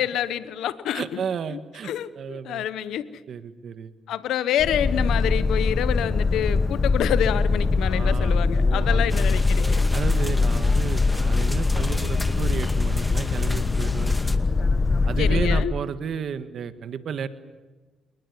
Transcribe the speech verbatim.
இல்ல அப்படின்றலாம். ஆ. அடடா! அருமைங்க. சரி, சரி. அப்புறம் வேற என்ன மாதிரி இப்போ இரவுல வந்துட்டு பூட்டக்கூடாது ஆறு மணிக்கு மேலலாம் ஆ. சொல்லுவாங்க. அதெல்லாம் என்ன நினைக்கிறீங்க? அதாவது நான் வந்து காலையில பள்ளிக்கூடத்துக்கு ஒரு எட்டு மணிக்கெல்லாம் கிளம்பி போயிடுவேன். அதுவே சரிங்க. நான் போறது அ கண்டிப்பா லேட்